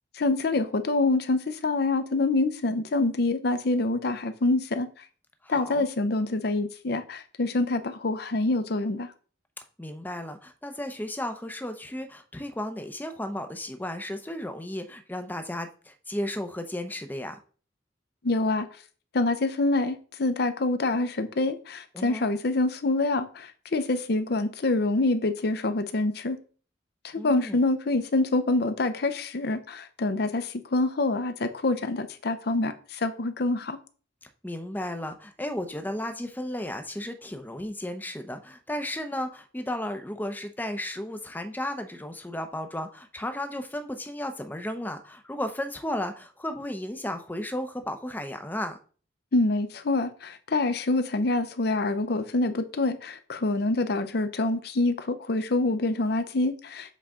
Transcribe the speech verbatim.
像清理活动长期下来啊，就能明显降低垃圾流入大海风险。大家的好，行动就在一起啊对生态保护很有作用的。明白了。那在学校和社区推广哪些环保的习惯是最容易让大家接受和坚持的呀？有啊，像垃圾分类、自带购物袋儿和水杯，减少嗯哼，一次性塑料，这些习惯最容易被接受和坚持。推广时嗯。呢，可以先从环保袋开始，等大家习惯后啊，再扩展到其他方面儿，效果会更好。明白了，哎，我觉得垃圾分类啊，其实挺容易坚持的。但是呢，遇到了如果是带食物残渣的这种塑料包装，常常就分不清要怎么扔了。如果分错了，会不会影响回收和保护海洋啊？嗯，没错儿，带食物残渣的塑料儿如果分类不对，可能就导致整批可回收物变成垃圾，